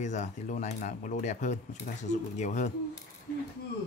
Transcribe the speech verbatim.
Bây giờ thì lô này là một lô đẹp hơn, chúng ta sử dụng được nhiều hơn.